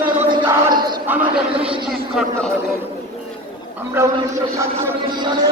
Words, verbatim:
অধিকার আমাদের নিশ্চিত করতে হবে। আমরা উনিশশো সাতচল্লিশ সালে